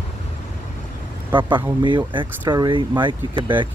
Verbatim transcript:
Papa Romeo Extra Ray Mike Quebec.